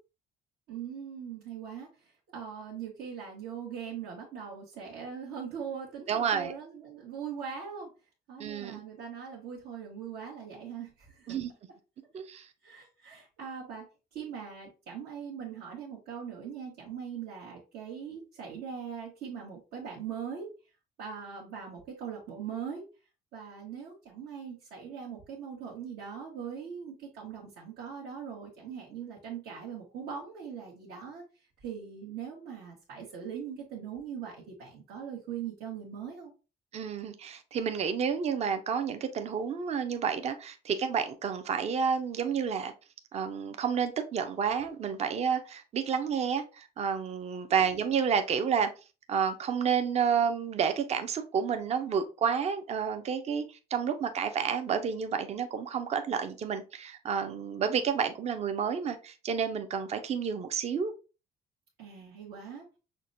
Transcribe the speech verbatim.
Ừm, hay quá. Ờ, nhiều khi là vô game rồi bắt đầu sẽ hơn thua, tính Đúng hơn thua rồi. đó, nó nó vui quá, đúng hông? Đó, nhưng Ừm. mà người ta nói là vui thôi đừng vui quá là vậy ha. À, và khi mà chẳng may mình hỏi thêm một câu nữa nha, chẳng may là cái xảy ra khi mà một cái bạn mới, ờ, vào một cái câu lạc bộ mới và nếu chẳng may xảy ra một cái mâu thuẫn gì đó với cái cộng đồng sẵn có ở đó rồi, chẳng hạn như là tranh cãi về một cú bóng hay là gì đó á, thì nếu mà phải xử lý những cái tình huống như vậy thì bạn có lời khuyên gì cho người mới hông? Ừm, thì mình nghĩ nếu như mà có những cái tình huống, ơ, như vậy đó, thì các bạn cần phải, ơ, giống như là, ờm, không nên tức giận quá, mình phải, ơ, biết lắng nghe á. Ờm, và giống như là, kiểu là, ờ, không nên, ơ, để cái cảm xúc của mình nó vượt quá, ờ, cái cái trong lúc mà cãi vã, bởi vì như vậy thì nó cũng không có ích lợi gì cho mình. Ờ, bởi vì các bạn cũng là người mới mà, cho nên mình cần phải khiêm nhường một xíu. À, hay quá.